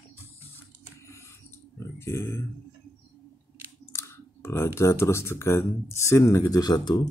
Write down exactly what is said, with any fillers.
Okey. Pelajar terus tekan sin negatif satu.